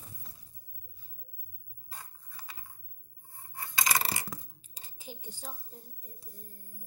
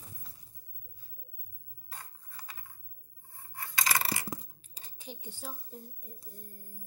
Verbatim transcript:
Take this off and it is